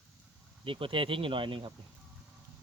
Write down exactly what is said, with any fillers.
ดีกว่าเททิ้งอยู่หน่อยนึงครับ